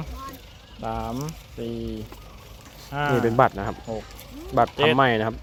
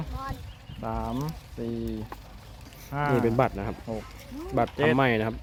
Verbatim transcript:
สามสี่ห้านี่เป็นบัตรนะครับหกบัตรทำใหม่นะครับ